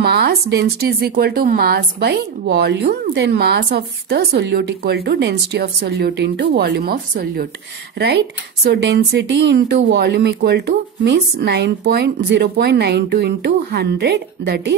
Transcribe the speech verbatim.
mass density is equal to mass by volume, then mass of the solute equal to density of solute into volume of solute, right? So density into volume equal to means nine point zero point nine two into one hundred, that is